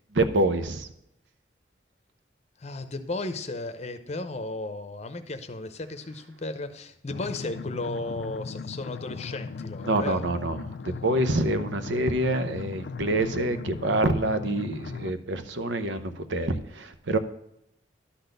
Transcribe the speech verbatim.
The Boys. Ah, The Boys, eh, però a me piacciono le serie sui super... The Boys è quello... so- sono adolescenti loro, No, no, no, vero? no. The Boys è una serie eh, inglese che parla di eh, persone che hanno poteri, però